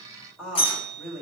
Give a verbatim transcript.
Ah, really?